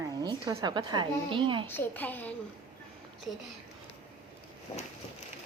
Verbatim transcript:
ไหนโทรศัพท์ก็ถ่ายอยู่นี่ไงสีแดงสีแดง